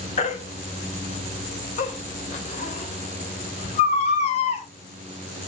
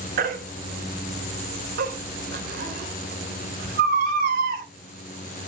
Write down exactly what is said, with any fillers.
(no speech)